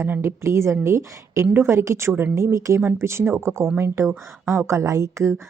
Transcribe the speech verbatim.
అండి ప్లీజ్ అండి ఎండు వరకు చూడండి. మీకు ఏమనిపించిందో ఒక కామెంట్, ఒక లైక్